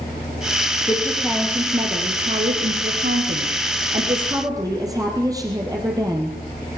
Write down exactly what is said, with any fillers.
Victor Carrington's mother was carried into a coffin and was probably as happy as she had ever been.